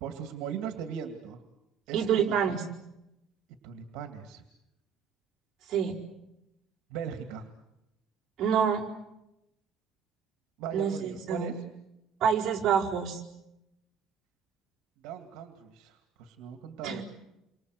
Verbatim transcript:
por sus molinos de viento. Y tulipanes. Y tulipanes. Sí. Bélgica. No. Vaya, no es eso. ¿Cuál es? Países Bajos. Down countries. Pues no lo he contado.